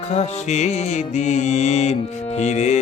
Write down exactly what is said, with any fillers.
খাসি দিন ফিরে